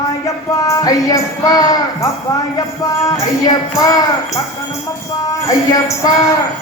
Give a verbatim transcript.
ஐயப்பா ஐயப்பா அப்பா ஐயப்பா ஐயப்பா பக்கனமப்பா ஐயப்பா